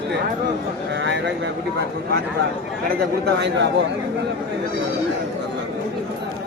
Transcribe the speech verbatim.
ஆயிரம் ரூபாய்க்கு குட்டி பார்த்து பார்த்துப்பா கிடைச்சா கொடுத்தா வாங்கிட்டு வா போ.